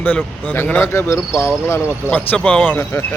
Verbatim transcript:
ഞങ്ങളൊക്കെ വെറും പാവങ്ങളാണ് മക്കളെ, പച്ചപ്പാവാണ്.